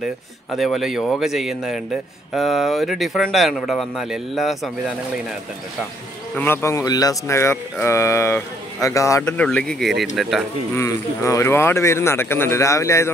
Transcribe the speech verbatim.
അതേപോലെ യോഗ ചെയ്യുന്നതുണ്ട്. ഒരു ഡിഫറൻ്റ് ആണ് ഇവിടെ വന്നാൽ എല്ലാ സംവിധാനങ്ങളും ഇതിനകത്തുണ്ട് കേട്ടോ. നമ്മളപ്പം ഉല്ലാസ് നഗർ ഗാർഡന്റെ ഉള്ളിലേക്ക് കയറിയിട്ടുണ്ട് കേട്ടോ. ഒരുപാട് പേര് നടക്കുന്നുണ്ട് രാവിലെ ആയതുകൊണ്ട്.